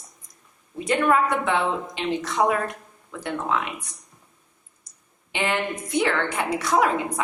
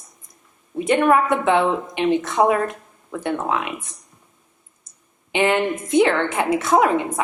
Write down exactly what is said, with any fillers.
We didn't rock the boat, and we colored within the lines. And fear kept me coloring inside.